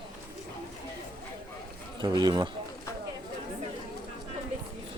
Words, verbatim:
ก็ไปยืนมา